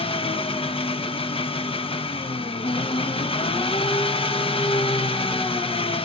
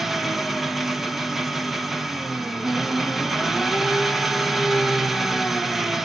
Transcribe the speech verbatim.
(no speech)